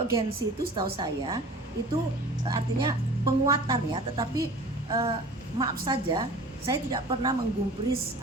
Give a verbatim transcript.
Agensi itu setahu saya itu artinya penguatan ya, tetapi uh, maaf saja saya tidak pernah menggubris